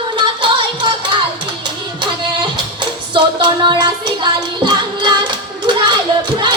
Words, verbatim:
Soto no rasi gali lang lang, purai le purai